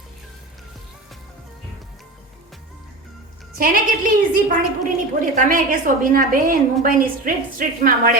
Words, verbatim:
છે ને કેટલી ઈઝી પાણીપુરીની પૂરી. તમે કહેશો બીના બેન મુંબઈની સ્ટ્રીટ સ્ટ્રીટમાં મળે